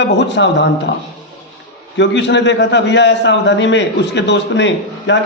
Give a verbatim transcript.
बहुत सावधान था, क्योंकि उसने देखा था भैया सावधानी में उसके दोस्त ने क्या